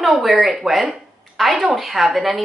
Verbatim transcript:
I don't know where it went. I don't have it anymore.